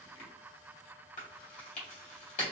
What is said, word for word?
(no speech)